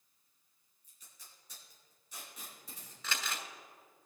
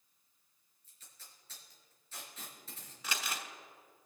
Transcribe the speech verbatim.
(no speech)